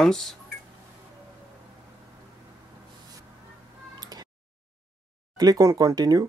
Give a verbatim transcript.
Click on continue.